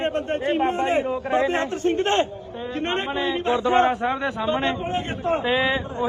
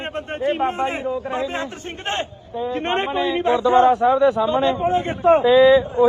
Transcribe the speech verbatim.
ਬੰਦੇ ਚੀਮੇ ਦੇ ਬਾਬੇ ਅਤਰ ਸਿੰਘ ਦੇ ਜਿਨ੍ਹਾਂ ਨੇ ਗੁਰਦੁਆਰਾ ਸਾਹਿਬ ਦੇ ਸਾਹਮਣੇ ਤੇ